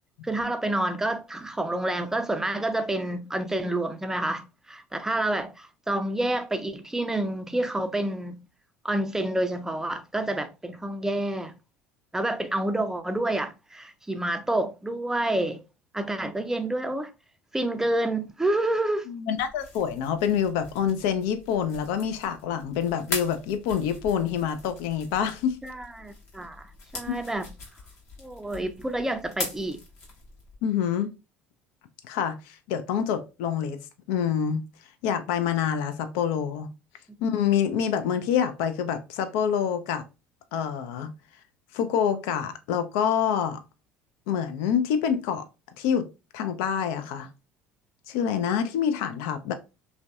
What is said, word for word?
คือถ้าเราไปนอนก็ของโรงแรมก็ส่วนมากก็จะเป็นออนเซ็นรวมใช่ไหมคะแต่ถ้าเราแบบจองแยกไปอีกที่หนึ่งที่เขาเป็นออนเซ็นโดยเฉพาะอ่ะก็จะแบบเป็นห้องแยกแล้วแบบเป็น เอาท์ดอร์ ด้วยอ่ะหิมะตกด้วยอากาศก็เย็นด้วยโอ้ยฟินเกิน มันน่าจะสวยเนาะเป็นวิวแบบออนเซ็นญี่ปุ่นแล้วก็มีฉากหลังเป็นแบบวิวแบบญี่ปุ่นญี่ปุ่นหิมะตกอย่างนี้ป่ะ ใช่ค่ะใช่แบบโอ้ยพูดแล้วอยากจะไปอีกอือหือค่ะ เดี๋ยวต้องจดลงลิสต์อืม อยากไปมานานแล้วซัปโปโรอืมมีมีแบบเมืองที่อยากไปคือแบบซัปโปโรกับเอ่อฟุกุโอกะแล้วก็เหมือนที่เป็นเกาะที่อยู่ทางใต้อะค่ะ ชื่ออะไรนะที่มีฐานทัพแบบ